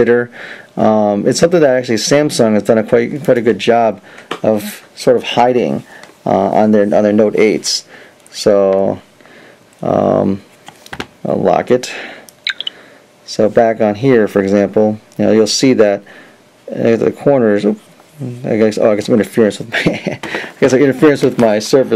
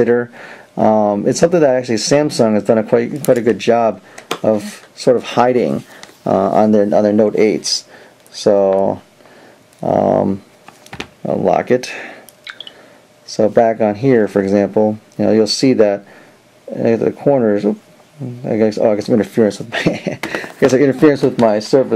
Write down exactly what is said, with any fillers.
Um, it's something that actually Samsung has done a quite quite a good job of sort of hiding uh, on their on their Note eights. So um, I'll lock it. So back on here, for example, you know, you'll see that at the corners. Oh, I guess oh, I guess some interference with my I guess like interference with my Surface